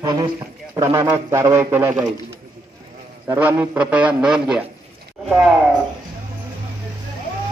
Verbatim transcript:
प्रमाणात कारवाई केल्या जाईल. सर्वांनी कृपया नोंद घ्या.